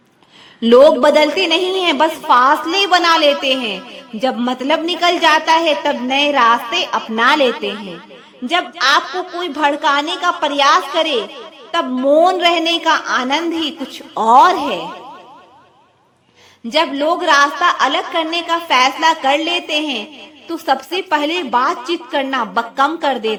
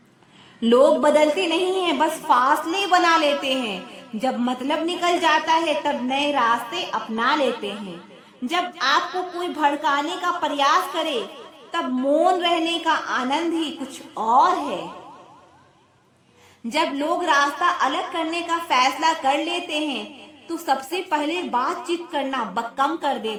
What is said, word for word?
लोग बदलते नहीं हैं, बस फासले बना लेते हैं। जब मतलब निकल जाता है तब नए रास्ते अपना लेते हैं। जब आपको कोई भड़काने का प्रयास करे तब मौन रहने का आनंद ही कुछ और है। जब लोग रास्ता अलग करने का फैसला कर लेते हैं तो सबसे पहले बातचीत करना कम कर देते हैं।